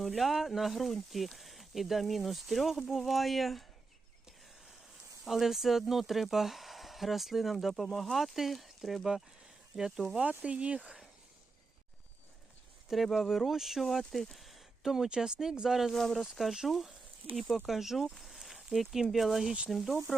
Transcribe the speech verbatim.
нуля, на ґрунті і до мінус трьох буває. Але все одно треба рослинам допомагати, треба рятувати їх, треба вирощувати. Тому часник зараз вам розкажу і покажу, яким біологічним добривом